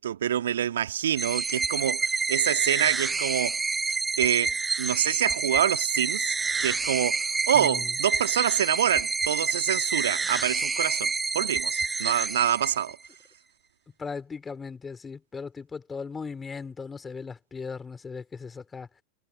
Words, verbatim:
pero me lo imagino, que es como esa escena que es como, eh, no sé si has jugado a los Sims, que es como, oh, dos personas se enamoran, todo se censura, aparece un corazón, volvimos, no, nada ha pasado. Prácticamente así, pero tipo todo el movimiento, no se ve las piernas, se ve que se saca